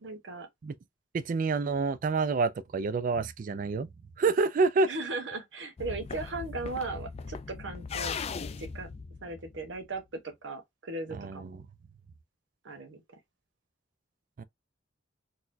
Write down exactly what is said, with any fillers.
なんか、べ別にあの、多摩川とか淀川好きじゃないよ。でも一応ハンガンはちょっと観光に時間されてて、ライトアップとかクルーズとかもああるみたい。ー